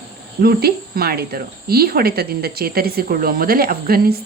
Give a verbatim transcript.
ಲೂಟಿ ಮಾಡಿದರು. ಈ ಹೊಡೆತದಿಂದ ಚೇತರಿಸಿಕೊಳ್ಳುವ ಮೊದಲೇ ಅಫ್ಘಾನಿಸ್ತಾನ